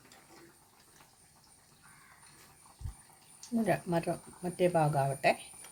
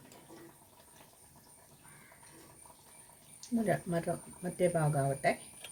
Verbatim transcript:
മറ്റേ ഭാഗമാവട്ടെ.